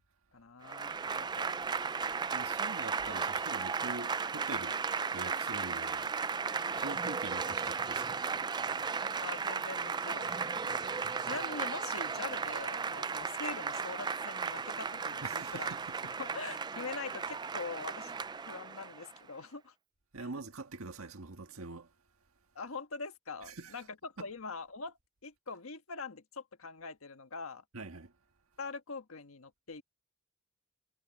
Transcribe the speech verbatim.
かな。そういうのだったら、例えば僕、ホテル予約するのは、航空券に渡してきてさ。ちなみにもし ジャル で西武の争奪戦に乗ってたことに決めないと結構私不安なんですけど。いや、まず勝ってください、その争奪戦は。あ、本当ですか。なんかちょっと今、一個 B プランでちょっと考えてるのが、はいはい。カタール航空に乗っていく